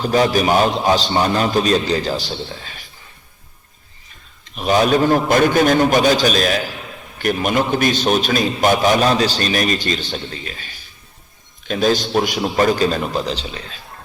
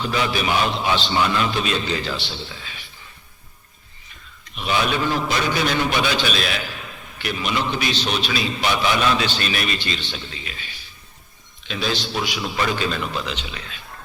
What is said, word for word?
ਦਾ ਦਿਮਾਗ ਆਸਮਾਨਾਂ ਤੋਂ ਵੀ ਅੱਗੇ ਜਾ ਸਕਦਾ ਹੈ। ਗਾਲਿਬ ਨੂੰ ਪੜ੍ਹ ਕੇ ਮੈਨੂੰ ਪਤਾ ਚੱਲਿਆ ਕਿ ਮਨੁੱਖ ਦੀ ਸੋਚਣੀ ਪਾਤਾਲਾਂ ਦੇ ਸੀਨੇ ਵੀ ਚੀਰ ਸਕਦੀ ਹੈ। ਕਹਿੰਦਾ ਇਸ ਪੁਰਸ਼ ਨੂੰ ਪੜ੍ਹ ਕੇ ਮੈਨੂੰ ਪਤਾ ਚੱਲਿਆ।